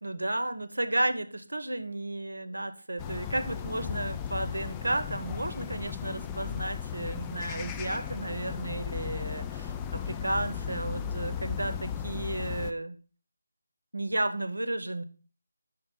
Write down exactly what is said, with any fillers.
Ну да, ну цыгане- это ж тоже не нация. То есть как их можно по ДНК, там можно, конечно, распознать, э, знать азиата, наверное, или африканца, вот, э, когда такие неявно выражен